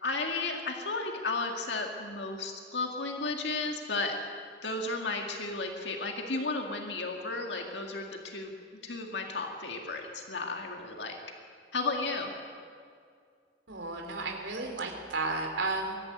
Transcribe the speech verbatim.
I I feel like I'll accept most love languages, but those are my two, like, fa like, if you wanna win me over, like, those are the two two of my top favorites that I really like. How about you? Oh, no, I really like that. Um